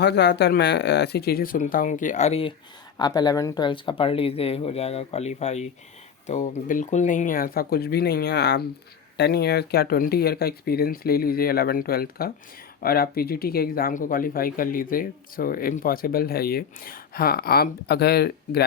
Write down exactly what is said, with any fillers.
बहुत ज़्यादातर मैं ऐसी चीज़ें सुनता हूँ कि अरे आप एलेवन ट्वेल्थ का पढ़ लीजिए हो जाएगा क्वालिफाई, तो बिल्कुल नहीं है, ऐसा कुछ भी नहीं है। आप टेन ईयर्स क्या ट्वेंटी ईयर का एक्सपीरियंस ले लीजिए एलेवन ट्वेल्थ का और आप पीजीटी के एग्ज़ाम को क्वालिफाई कर लीजिए। सो इम्पॉसिबल है ये। हाँ, आप अगर